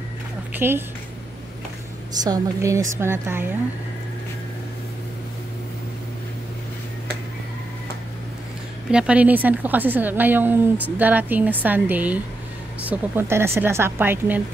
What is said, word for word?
Okay. So, maglinis muna tayo. Pinapalinisan ko kasi ngayong darating na Sunday. So, pupunta na sila sa apartment